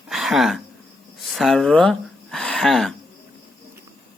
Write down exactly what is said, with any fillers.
হ্যাঁ, সাররা হ্যাঁ।